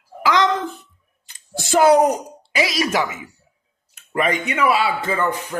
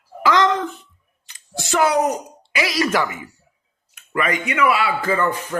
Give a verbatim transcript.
Um, so A E W, right? You know our good old friend